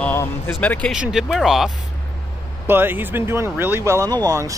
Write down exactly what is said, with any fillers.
Um, his medication did wear off, but he's been doing really well on the long